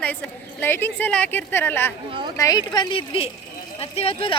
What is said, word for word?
Lightings ಎಲ್ಲ ಹಾಕಿರ್ತಾರಲ್ಲ, night ಬಂದಿದ್ವಿ. ಮತ್ತೆ ಇವತ್ತು